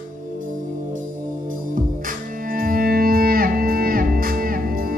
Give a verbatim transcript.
(no speech)